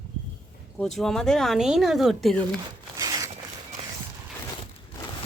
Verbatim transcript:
কচু আমাদের আনেই না ধরতে গেলে।